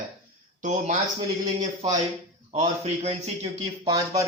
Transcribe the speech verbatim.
तो मार्क्स में लिख लेंगे फाइव और फ्रीक्वेंसी क्योंकि पांच बार